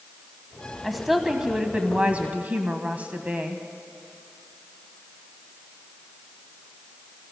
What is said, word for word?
I still think you would have been wiser to humor Rasta Bey.